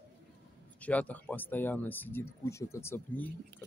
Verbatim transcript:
В чатах постоянно сидит куча коцапней,